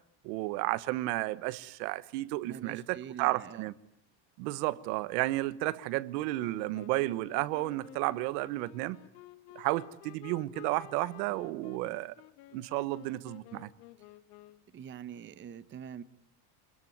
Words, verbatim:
وعشان ما يبقاش في تُقل ما في يبقاش معدتك تقيل وتعرف يعني آه. تنام. بالضبط آه، يعني التلات حاجات دول الموبايل والقهوة وإنك تلعب رياضة قبل ما تنام، حاول تبتدي بيهم كده واحدة، واحدة وإن شاء الله الدنيا تضبط معاك. يعني آآ تمام.